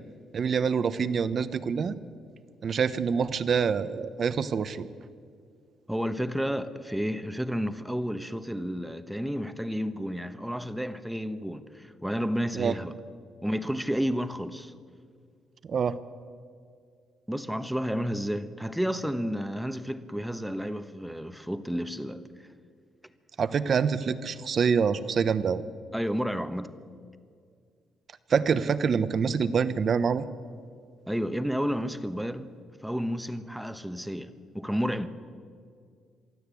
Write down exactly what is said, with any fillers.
لامين يامال ورافينيا والناس دي كلها، انا شايف ان الماتش ده هيخلص لبرشلونه. هو الفكرة في ايه؟ الفكرة انه في اول الشوط التاني محتاج يجيب جون، يعني في اول عشر دقايق محتاج يجيب جون، وبعدين ربنا يسهلها اه بقى وما يدخلش فيه اي جون خالص. اه بس معرفش بقى هيعملها ازاي. هتلاقيه اصلا هانز فليك بيهزق اللعيبة في في اوضة اللبس دلوقتي. على فكره هانز فليك شخصيه شخصيه جامده قوي. ايوه مرعب عامة. فاكر فاكر لما كان ماسك البايرن كان بيعمل معاهم ايه؟ ايوه يا ابني، اول ما مسك البايرن في اول موسم حقق سداسية وكان مرعب.